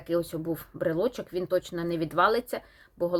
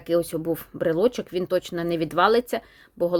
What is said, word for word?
Такий ось був брелочок, він точно не відвалиться, бо